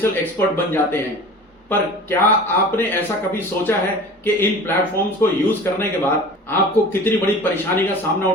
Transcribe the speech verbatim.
Expert बन जाते हैं। पर क्या आपने ऐसा कभी सोचा है कि इन प्लेटफॉर्म्स को यूज करने के बाद आपको कितनी बड़ी परेशानी का सामना